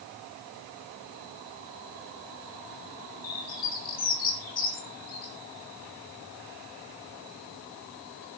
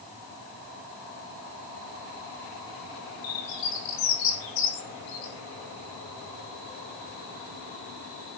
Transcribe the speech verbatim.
(no speech)